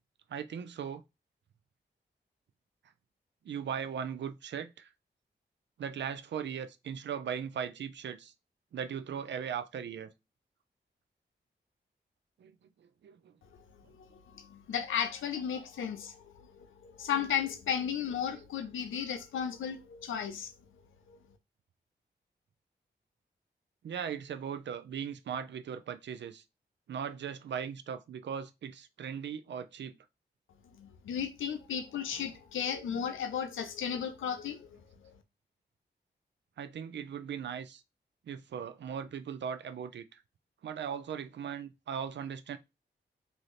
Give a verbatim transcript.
I think so. You buy one good shirt that lasts for years instead of buying five cheap shirts that you throw away after a year. That actually makes sense. Sometimes spending more could be the responsible choice. Yeah, it's about uh, being smart with your purchases, not just buying stuff because it's trendy or cheap. Do you think people should care more about sustainable clothing? I think it would be nice if uh, more people thought about it. But I also recommend, I also understand